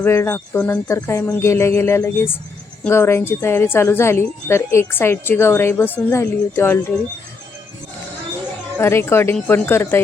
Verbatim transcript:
वेळ लागतो. नंतर काय मग गेल्या गेल्या लगेच गौराईंची तयारी चालू झाली. तर एक साईडची गौराई बसून झाली होती ऑलरेडी. रेकॉर्डिंग पण करता